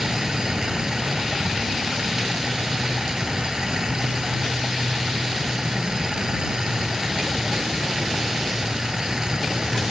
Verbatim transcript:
(no speech)